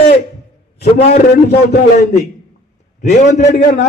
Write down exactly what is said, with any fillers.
సుమారు రెండు సంవత్సరాలు అయింది. రేవంత్ రెడ్డి గారు